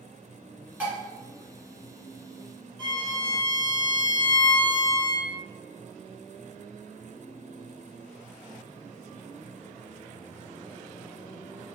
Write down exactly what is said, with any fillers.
(no speech)